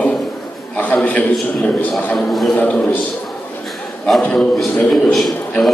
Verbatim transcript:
ახალი ხელისუფლების, ახალი გუბერნატორის მმართველობის პერიოდში